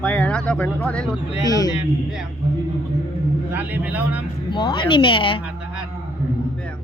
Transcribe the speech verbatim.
ไปนะเจ้าเป็นรถได้รถที่ร้านเรียนไปแล้วนะหมอนี่แม่